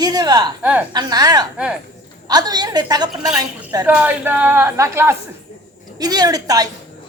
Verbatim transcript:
இதுவா அண்ணா அதுவும் என்னுடைய தகப்பன் தான் வாங்கி கொடுத்தாரு. நான் கிளாஸ். இது என்னுடைய தாய்.